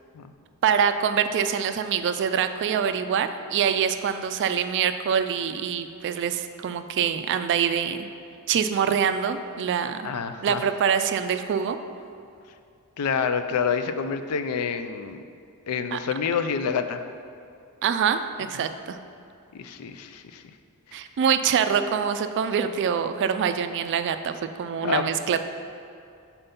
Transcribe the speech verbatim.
para convertirse en los amigos de Draco y averiguar. Y ahí es cuando sale Miracle y, y pues les como que anda ahí de chismorreando la, la Ajá. preparación del jugo. Claro, claro, ahí se convierten en, en los Ah, amigos y en la gata. ajá, exacto. Y sí, sí, sí, sí. Muy charro cómo se convirtió Hermione en la gata, fue como una Ah, mezcla.